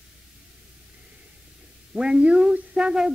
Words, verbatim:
When you settle